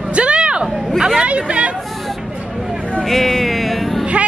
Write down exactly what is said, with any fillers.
Jaleel, I love you, bitch. And